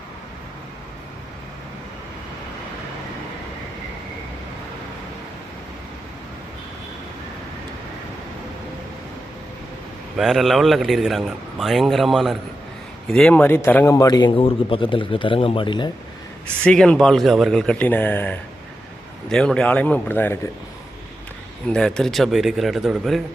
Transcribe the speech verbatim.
வேறு லெவலில் கட்டியிருக்கிறாங்க, பயங்கரமான இருக்குது. இதே மாதிரி தரங்கம்பாடி, எங்கள் ஊருக்கு பக்கத்தில் இருக்கிற தரங்கம்பாடியில் சீகன் பால்கு அவர்கள் கட்டின தேவனுடைய ஆலயமும் இப்படி தான் இருக்குது. இந்த திருச்சபை இருக்கிற இடத்தோட பேர்